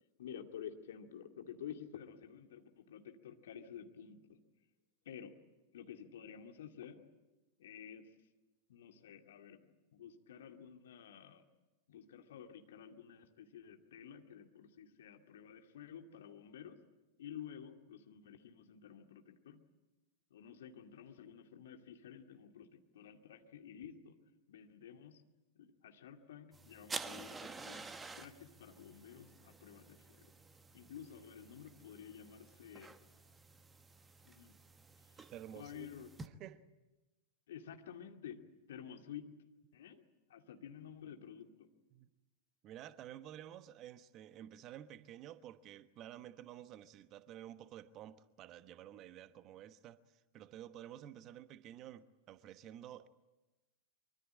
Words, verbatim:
Mira, por ejemplo, lo que tú dijiste de rociarlo en Protector carece de puntos, pero lo que sí podríamos hacer es, no sé, a ver, buscar alguna, buscar fabricar alguna especie de tela que de por sí sea prueba de fuego para bomberos y luego lo sumergimos en termoprotector. O no sé, encontramos alguna forma de fijar el termoprotector al traje y listo. Vendemos a Shark Tank, llevamos a trajes para bomberos a prueba de fuego. Incluso, a ver, el nombre podría llamarse Termosuite. Fire. Exactamente, Thermosuite. ¿Eh? Hasta tiene nombre de producto. Mira, también podríamos este, empezar en pequeño porque claramente vamos a necesitar tener un poco de pump para llevar una idea como esta, pero te digo, podremos empezar en pequeño em- ofreciendo